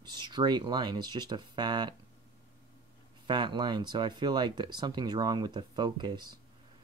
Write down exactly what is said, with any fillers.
straight line. It's just a fat, fat line. So I feel like that something's wrong with the focus.